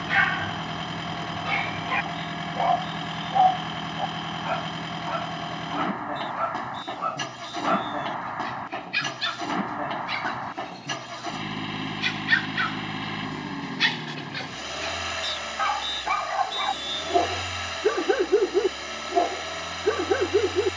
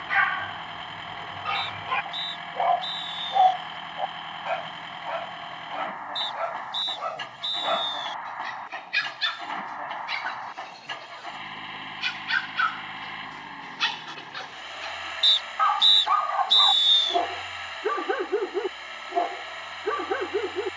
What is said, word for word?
(no speech)